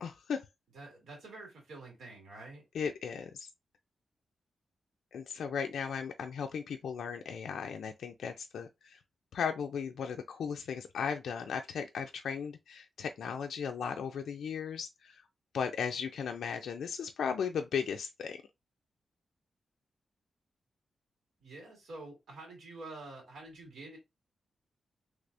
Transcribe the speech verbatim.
That that's a very fulfilling thing, right? It is. And so right now I'm I'm helping people learn A I, and I think that's the probably one of the coolest things I've done. I've tech I've trained technology a lot over the years, but as you can imagine, this is probably the biggest thing. Yeah. So how did you uh how did you get